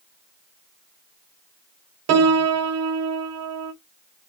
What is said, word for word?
(no speech)